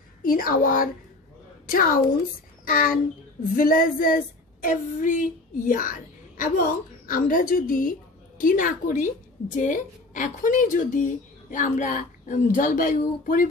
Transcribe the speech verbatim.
in our towns and villages every year. এবং আমরা যদি কি না করি যে এখনই যদি আমরা জলবায়ু পরিবর্তন